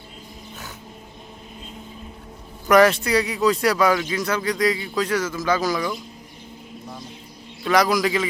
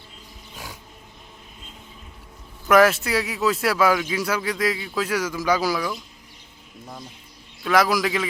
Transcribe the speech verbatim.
প্রয়াস থেকে কি কইছে বা গ্রিন সার্কেল থেকে কি কইছে যে তুমি আগুন লাগাও? না না, তাহলে আগুনটা গেলে